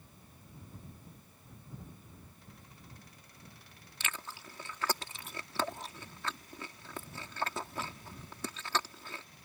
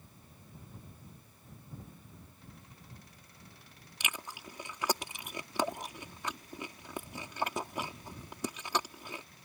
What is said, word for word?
(no speech)